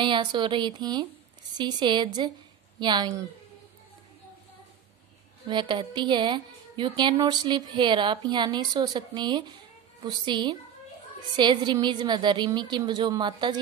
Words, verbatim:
यहाँ सो रही थी। सी सेज याविंग, वह कहती है you can not sleep hair, आप यहाँ नहीं सो सकते। पुसी सेज रिमीज मदर, रिमी की जो माता जी